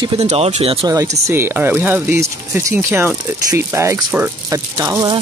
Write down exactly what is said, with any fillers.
Cheaper than Dollar Tree, that's what I like to see. Alright, we have these fifteen count treat bags for a dollar.